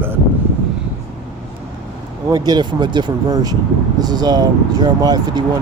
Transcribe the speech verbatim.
But I want to get it from a different version. This is um, Jeremiah fifty-one.